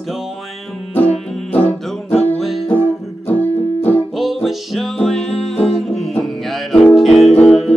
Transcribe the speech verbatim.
going, don't know where, always showing I don't care.